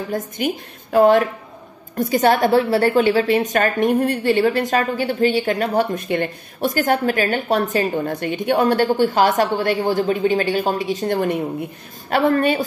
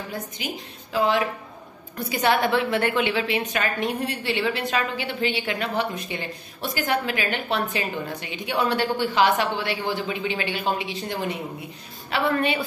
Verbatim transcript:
Plus three, और उसके साथ अब मदर को लिवर पेन स्टार्ट नहीं हुई, क्योंकि लिवर पेन स्टार्ट हो गई तो फिर ये करना बहुत मुश्किल है। उसके साथ मैटरनल कॉन्सेंट होना चाहिए, ठीक है, और मदर को कोई खास आपको पता है कि वो जो बड़ी बड़ी मेडिकल कॉम्प्लिकेशन है वो नहीं होंगी। अब हमने